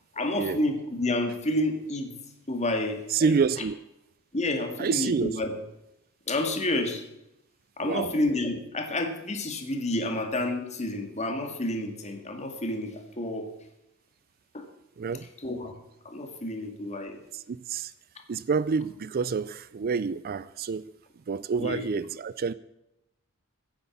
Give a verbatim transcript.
I'm not Yeah. feeling foodie, I'm feeling it over here. Seriously. Yeah, I'm Are you feeling it serious? over there. I'm serious. I'm not Wow. feeling the. I, I, this should be the Ramadan season, but I'm not feeling it. eh. I'm not feeling it at all. Well, At all. I'm not feeling it over here. it's it's it's probably because of where you are. So, but over Yeah. here, it's actually